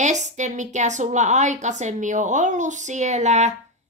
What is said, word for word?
este, mikä sulla aikaisemmin on ollut siellä,